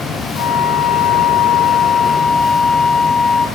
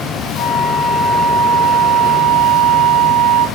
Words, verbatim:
(no speech)